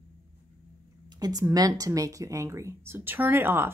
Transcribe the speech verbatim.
It's meant to make you angry. So turn it off.